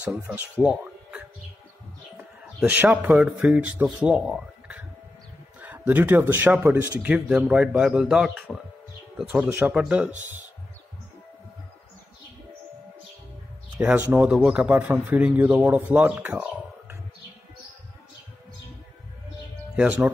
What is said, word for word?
as flock. The shepherd feeds the flock. The duty of the shepherd is to give them right Bible doctrine. That's what the shepherd does. He has no other work apart from feeding you the word of Lord God. He has no